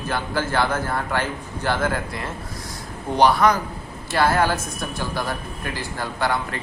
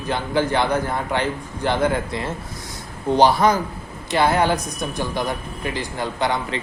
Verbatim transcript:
जंगल ज़्यादा, जहाँ ट्राइब ज़्यादा रहते हैं, वहाँ क्या है अलग सिस्टम चलता था, ट्रेडिशनल पारंपरिक